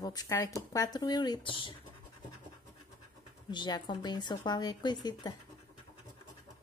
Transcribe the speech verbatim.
Vou buscar aqui quatro euritos. Já compensou qualquer coisita.